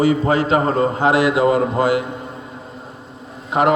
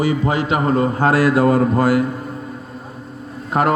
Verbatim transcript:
ওই ভয়টা হলো হারিয়ে যাওয়ার ভয়।